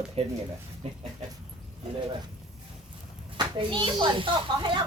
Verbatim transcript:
เทสนี่ไงนี่ได้ไหมนี่ฝนตกเขาให้เรา